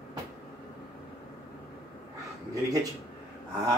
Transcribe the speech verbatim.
I'm gonna get you.